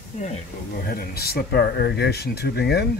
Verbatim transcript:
Alright, we'll go ahead and slip our irrigation tubing in.